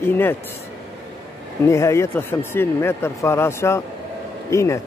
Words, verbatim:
إناث نهاية الخمسين متر فراشة إناث.